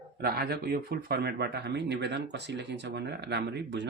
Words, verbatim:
र आजको यो फुल फर्मेटबाट हामी निवेदन कसरी लेखिन्छ भनेर राम्ररी बुझ्न